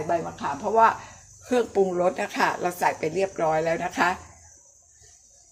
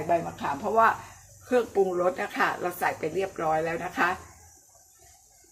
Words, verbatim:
ใบมะขามเพราะว่าเครื่องปรุงรสนะคะเราใส่ไปเรียบร้อยแล้วนะคะ